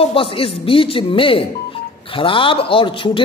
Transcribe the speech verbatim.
बस इस बीच में खराब और छूटे